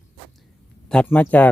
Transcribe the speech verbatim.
ถัดมาจาก